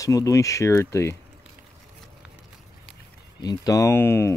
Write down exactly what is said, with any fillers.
Do enxerto aí. Então